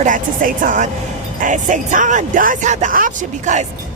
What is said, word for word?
that to Satan. And Satan does have the option, because